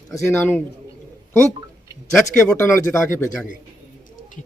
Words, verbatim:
ਅਸੀਂ ਇਹਨਾਂ ਨੂੰ ਖੂਬ ਜੱਜ ਕੇ ਵੋਟਾਂ ਨਾਲ ਜਿਤਾ ਕੇ ਭੇਜਾਂਗੇ।